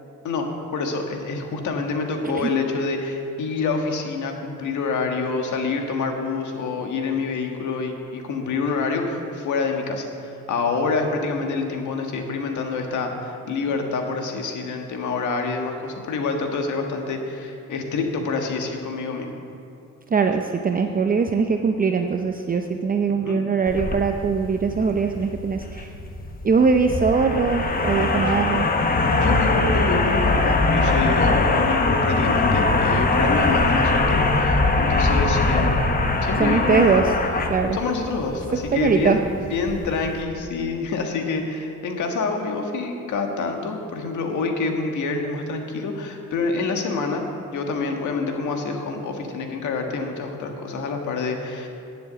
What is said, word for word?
No, por eso, e- es, justamente me tocó el hecho de ir a oficina, cumplir horario, salir, tomar bus o ir en mi vehículo y, y cumplir un horario fuera de mi casa. Ahora es prácticamente el tiempo donde estoy experimentando esta libertad, por así decir, en tema horario y demás cosas, pero igual trato de ser bastante estricto, por así decir, conmigo mismo. Claro, si tenés obligaciones que cumplir, entonces sí o sí tenés que cumplir un Ujú. horario para cubrir esas obligaciones que tenés. ¿Y vos vivís solo o vivís con alguien? Yo vivo con mi novia, yo soy hijo único prácticamente, eh, por ahí mi mamá es mamá soltera. Entonces, em, Son ustedes siempre dos, claro. somos nosotros dos, Sos así que señorita. bien, bien tranqui, sí. Así que en casa hago mi ofi cada tanto, por ejemplo, hoy que es un viernes más tranquilo, pero en la semana yo también, obviamente como haces home office, tienes que encargarte de muchas otras cosas a la par de